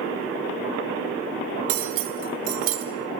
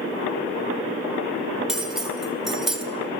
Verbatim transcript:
(no speech)